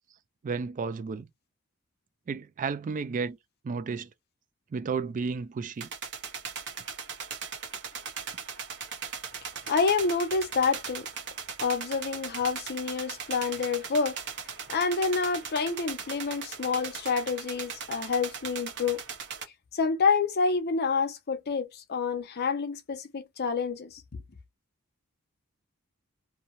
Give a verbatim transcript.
when possible. It helped me get noticed without being pushy. I have noticed that too, observing how seniors plan their work and then uh, trying to implement small strategies uh, helps me improve. Sometimes I even ask for tips on handling specific challenges.